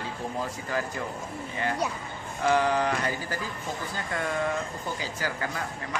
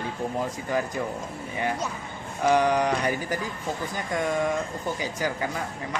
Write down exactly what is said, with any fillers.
di Pomol Sidoarjo ya. Uh, hari ini tadi fokusnya ke U F O catcher karena memang